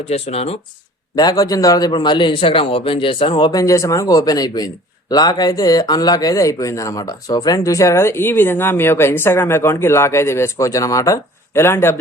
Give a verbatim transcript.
చేస్తున్నాను. బ్యాక్ వచ్చిన తర్వాత ఇప్పుడు మళ్ళీ ఇన్స్టాగ్రామ్ ఓపెన్ చేస్తాను. ఓపెన్ చేస్తే మనకు ఓపెన్ అయిపోయింది. లాక్ అయితే అన్లాక్ అయితే అయిపోయింది అనమాట. సో ఫ్రెండ్స్ చూశారు కదా, ఈ విధంగా మీ యొక్క ఇన్స్టాగ్రామ్ అకౌంట్ కి లాక్ అయితే వేసుకోవచ్చు అనమాట. ఎలాంటి